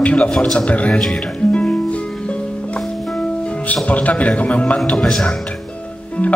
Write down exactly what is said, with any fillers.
più la forza per reagire. Insopportabile come un manto pesante.